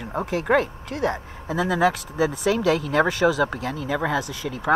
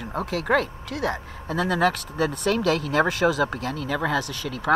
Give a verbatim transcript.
Okay, great. Do that. And then the next, the same day, he never shows up again. He never has a shitty problem.